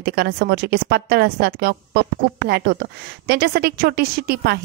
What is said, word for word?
कारण समोरचे केस पातळ असतात किंवा खूप फ्लॅट होतं, त्यांच्यासाठी एक छोटीशी टिप आहे.